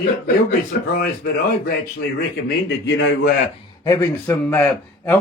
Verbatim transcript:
You'll be surprised, but I've actually recommended, you know, uh, having some uh, alcohol